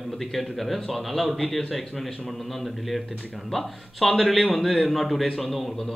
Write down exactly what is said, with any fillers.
பற்றி கேட்டிருக்காரு. ஸோ நல்லா ஒரு டீட்டெயில்ஸாக எக்ஸ்ப்ளனேஷன் பண்ணணும் தான் அந்த டிலே எடுத்துகிட்டு இருக்கேன் நண்பா. ஸோ அந்த டிலே வந்து இன்னும் டூ டேஸில் வந்து உங்களுக்கு வந்து